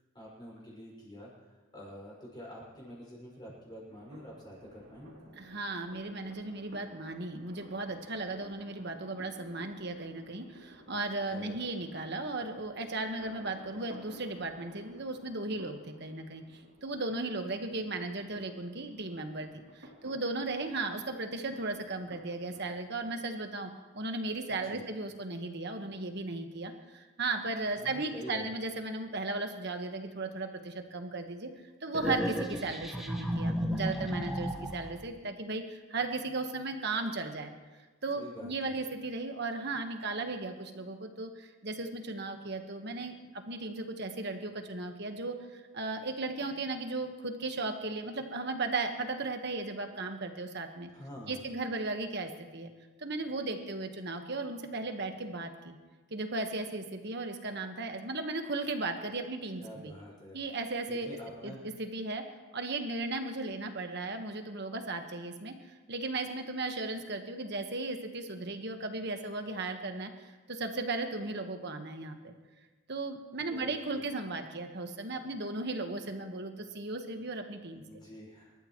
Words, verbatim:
आपने उनके लिए किया अ, तो क्या आपके मैनेजर ने फिर आपकी बात मानी और आप सहायता कर पाए उनको? हाँ, मेरे मैनेजर ने मेरी बात मानी, मुझे बहुत अच्छा लगा था, उन्होंने मेरी बातों का बड़ा सम्मान किया कहीं न कहीं और अ, अरे वाह! नहीं निकाला और ओ एचआर में अगर मैं बात करूँ, वो दूसरे डिपार्टमेंट से थी, तो उसमें दो ही लोग थे कहीं न कहीं। तो वो दोनों ही लोग रहे क्योंकि एक मैनेजर थे और एक उनकी टीम मेंबर थी। तो वो दोनों रहे हाँ, उसका प्रतिशत थोड़ा-सा कम कर दिया गया सैलरी का और मैं सच बताऊँ, उन्होंने मेरी सैलरी जी। से भी उसको नहीं दिया, उन्होंने ये भी नहीं किया। हाँ, पर बहुत सभी की बढ़िया। सैलरी में जैसे मैंने वो पहला वाला सुझाव दिया था कि थोड़ा-थोड़ा प्रतिशत कम कर दीजिए, तो वो हर किसी की सैलरी से उन्होंने किया, ज़्यादातर मैनेजर्स की सैलरी से ताकि भई हर किसी का उस समय काम चल जाए। तो सही ये बात है। वाली स्थिति रही और हाँ, निकाला भी गया कुछ लोगों को तो जैसे उसमें चुनाव किया तो मैंने अपनी टीम से कुछ ऐसी लड़कियों का चुनाव किया जो अ, एक लड़कियाँ होती हैं ना कि जो खुद के शौक के लिए मतलब हमें पता है पता तो रहता ही है जब आप काम करते हो साथ में, कि इसके हाँ, घर-परिवार की क्या स्थिति है। तो मैंने वो देखते हुए चुनाव किया और उनसे पहले बैठ के बात की, कि देखो ऐसी-ऐसी स्थिति है और इसका नाम था ऐस मतलब मैंने खुल के बात करी अपनी टीम क्या से भी, बात है! कि ऐसे-ऐसे देखिए स्थ आपने इस स्थिति है और ये निर्णय मुझे लेना पड़ रहा है, मुझे तुम लोगों का साथ चाहिए इसमें। लेकिन मैं इसमें तुम्हें एश्योरेंस करती हूँ कि जैसे ही स्थिति सुधरेगी और कभी भी ऐसा हुआ कि हायर करना है, तो सबसे पहले तुम ही लोगों को आना है यहाँ पे। तो मैंने बड़े बहुत ही खुल के बढ़िया। संवाद किया था उस समय अपने दोनों ही लोगों से मैं बोलूँ तो सीईओ से भी और अपनी टीम से भी। जी।